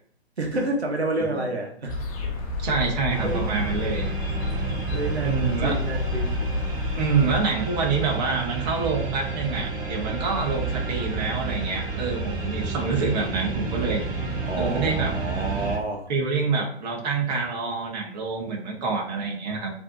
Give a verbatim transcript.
จำไม่ได้ว่าเรื่องอะไรอ่ะใช่ใช่ครับประมาณนั้นเลยเรื่องนั้นอืมแล้วไหนทุกวันนี้แบบว่ามันเข้าลงแป๊บนึงอ่ะเดี๋ยวมันก็ลงสตรีมแล้วอะไรเงี้ยเออผมมีความรู้สึกแบบนั้นผมก็เลยไม่ได้แบบฟีลลิ่งแบบเราตั้งตารอหนังลงเหมือนเมื่อก่อนอะไรเงี้ยครับ